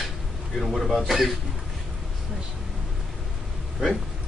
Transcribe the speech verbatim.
You know, what about safety? Right?